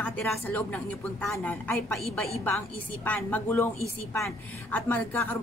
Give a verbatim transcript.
nakatira sa loob ng inyong puntahanan ay paiba-iba ang isipan, magulong isipan, at magkakaroon